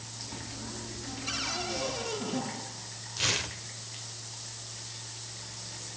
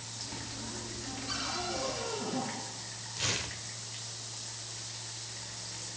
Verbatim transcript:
(no speech)